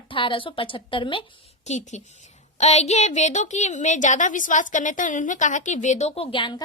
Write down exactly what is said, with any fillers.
अठारह सौ पचहत्तर में की थी। ये वेदों की में ज्यादा विश्वास करने थे। उन्होंने कहा कि वेदों को ज्ञान का